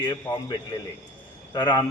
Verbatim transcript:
हे फॉर्म भेटलेले तर